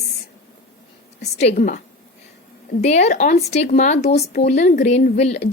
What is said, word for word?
stigma. There on stigma, those pollen grain will